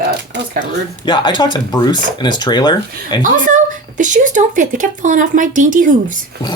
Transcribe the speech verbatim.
That. that was kind of rude. Yeah, I talked to Bruce in his trailer. And he... Also, the shoes don't fit. They kept falling off my dainty hooves.